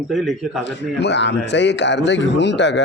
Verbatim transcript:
लेखी कागद नाही, मग आमचा एक अर्ज घेऊन टाका.